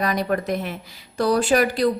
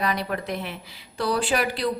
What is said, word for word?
लगाने पड़ते हैं। तो शर्ट के ऊपर